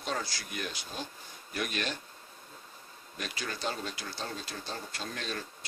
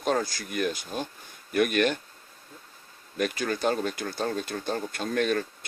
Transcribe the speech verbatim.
효과를 주기 위해서 여기에 맥주를 딸고 맥주를 딸고 맥주를 딸고 병맥을